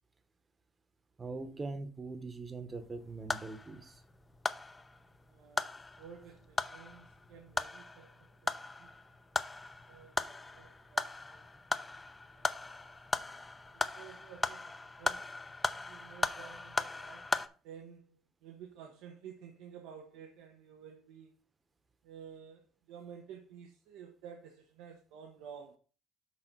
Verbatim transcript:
How can poor decisions affect mental peace? Uh, poor decisions can very significantly uh, affect our mental peace because what will happen if you note down the thoughts, then you'll be constantly thinking about it and you will be uh, your mental peace if that decision has gone wrong.